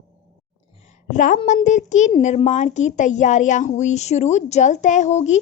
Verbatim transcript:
राम मंदिर की निर्माण की तैयारियां हुई शुरू, जल्द तय होगी